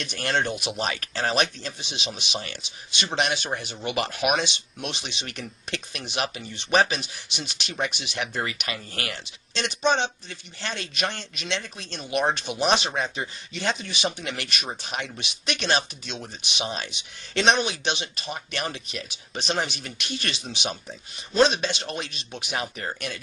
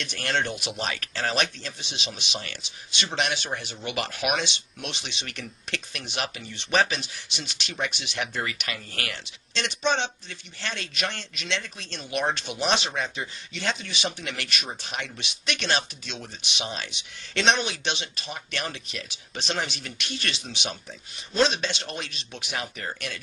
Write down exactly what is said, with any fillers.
kids and adults alike, and I like the emphasis on the science. Super Dinosaur has a robot harness, mostly so he can pick things up and use weapons, since T-Rexes have very tiny hands. And it's brought up that if you had a giant, genetically enlarged Velociraptor, you'd have to do something to make sure its hide was thick enough to deal with its size. It not only doesn't talk down to kids, but sometimes even teaches them something. One of the best all-ages books out there, and it